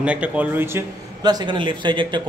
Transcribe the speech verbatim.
একটা কল রয়েছে, প্লাস এখানে লেফট সাইডে একটা